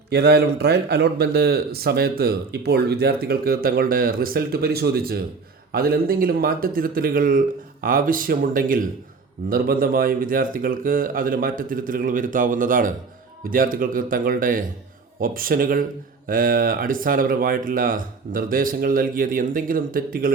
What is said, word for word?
ഏതായാലും trial allotment സമയത്ത് ഇപ്പോൾ വിദ്യാർത്ഥികൾക്ക് തങ്ങളുടെ റിസൾട്ട് പരിശോധിച്ച് അതിലെന്തെങ്കിലും മാറ്റത്തിരുത്തലുകൾ ആവശ്യമുണ്ടെങ്കിൽ നിർബന്ധമായും വിദ്യാർത്ഥികൾക്ക് അതിൽ മാറ്റത്തിരുത്തലുകൾ വരുത്താവുന്നതാണ്. വിദ്യാർത്ഥികൾക്ക് തങ്ങളുടെ ഓപ്ഷനുകൾ അടിസ്ഥാനപരമായിട്ടുള്ള നിർദ്ദേശങ്ങൾ നൽകിയത് എന്തെങ്കിലും തെറ്റുകൾ